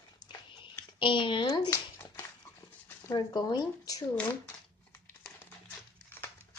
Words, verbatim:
And we're going to